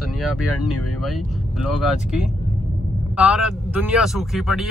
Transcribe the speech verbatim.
दुनिया अभी एंड नहीं हुई भाई ब्लॉग आज की। सारा दुनिया सूखी पड़ी